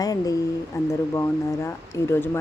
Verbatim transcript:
Hi అండి, అందరూ బాగున్నారా? ఈరోజు